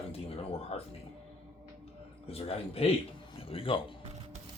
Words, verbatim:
seventeen, they're going to work hard for me. Because they're getting paid. There we go.